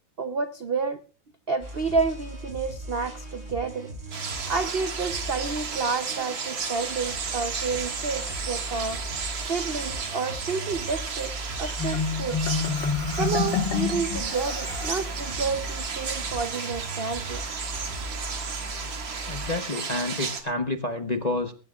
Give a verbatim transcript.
Oh, what's weird? Every time we finish snacks together, I give those tiny flashbacks to childhood, uh, sharing chips with uh, siblings or simply biscuits or quick food. Somehow eating together, not because we share body nostalgia. Exactly, and it's amplified because